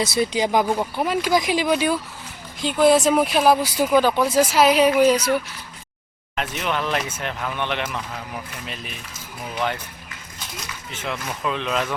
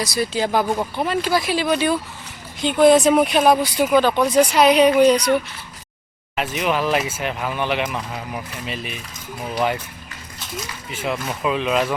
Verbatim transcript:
আছো এতিয়া বাবুক অকণমান কিবা খেলিব দিওঁ সি কৈ আছে মই খেলা বস্তু ক'ত অকল যে চাইহে গৈ আছোঁ আজিও ভাল লাগিছে ভাল নলগা নহয় মোৰ ফেমিলি মোৰ ৱাইফ পিছত মোৰ সৰু ল'ৰাজন